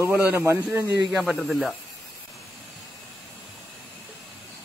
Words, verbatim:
അതുപോലെ തന്നെ മനുഷ്യനും ജീവിക്കാൻ പറ്റത്തില്ല.